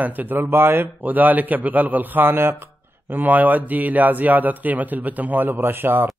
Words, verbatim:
انتدر البايب، وذلك بغلق الخانق مما يؤدي إلى زيادة قيمة البتم هول برشار.